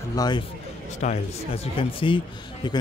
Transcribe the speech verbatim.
lifestyles. As you can see, you can